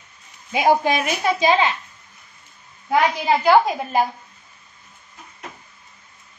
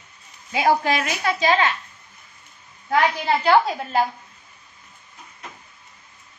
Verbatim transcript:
Đây ok riết nó chết à. Rồi chị nào chốt thì bình luận.